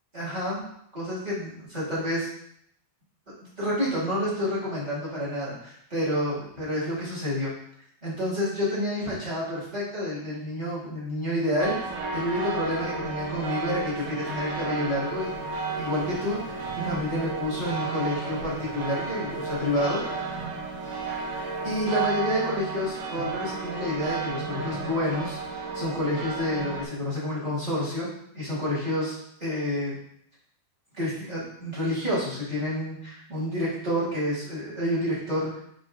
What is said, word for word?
Ajá, cosas que, o sea, tal vez, te repito, no lo estoy recomendando para nada, pero pero es lo que sucedió. Entonces, yo tenía mi fachada perfecta del del niño del niño ideal. El único problema que tenían conmigo era que yo quería tener el cabello largo y, igual que tú, mi familia me puso en un colegio particular que, o sea, privado. Y la mayoría de colegios, o al menos se tiene la idea de que los colegios buenos son colegios de lo que se conoce como el consorcio, y son colegios, eh, cristi ah, religiosos, que tienen un director que es, eh, hay un director